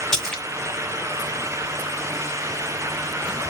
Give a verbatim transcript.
(no speech)